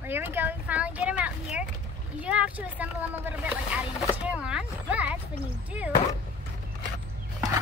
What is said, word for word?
Well, here we go. We finally get them out here. You do have to assemble them a little bit, like adding the tail on, but when you do,